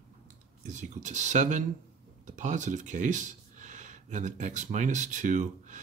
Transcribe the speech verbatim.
is equal to seven, the positive case, and then x minus two